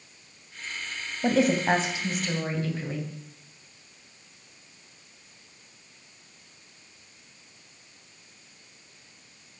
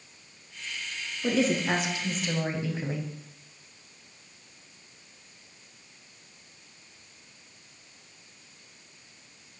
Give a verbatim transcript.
"What is it?" asked Mr. Lorry, eagerly.